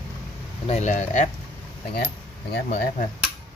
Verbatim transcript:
Cái này là áp, tăng áp, tăng áp em ép ha.